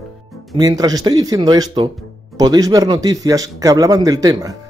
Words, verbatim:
Mientras estoy diciendo esto, podéis ver noticias que hablaban del tema,